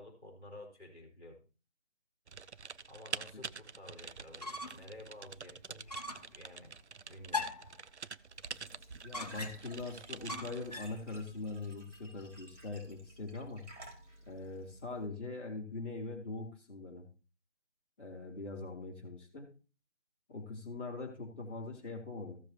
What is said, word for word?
alıp onlara atıyor diye biliyorum. Ama nasıl kurtaracaklar? Nereye bağlayacaklar? Yani bilmiyorum. Ya başında aslında Ukrayna ana karasından Rusya tarafı ıslah etmek istedi ama e, sadece yani güney ve doğu kısımları e, biraz almaya çalıştı. O kısımlarda çok da fazla şey yapamadı.